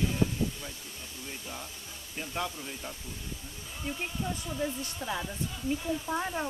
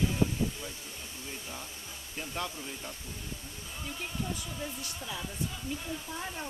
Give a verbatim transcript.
vai aproveitar, tentar aproveitar tudo, né? E o que que tu achou das estradas? Me compara